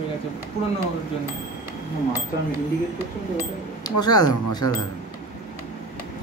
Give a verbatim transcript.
পুরনো জন্য অসাধারণ অসাধারণ।